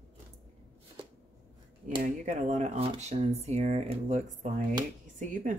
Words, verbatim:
Yeah, you got a lot of options here, it looks like. So you've been